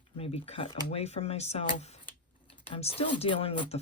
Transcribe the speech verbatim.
maybe cut away from myself. I'm still dealing with the